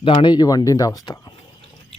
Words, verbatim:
ഇതാണ് ഈ വണ്ടീൻ്റെ അവസ്ഥ.